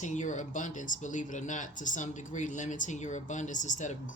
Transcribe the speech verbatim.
your abundance, believe it or not, to some degree, limiting your abundance instead of